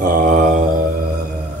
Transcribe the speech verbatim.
Uh...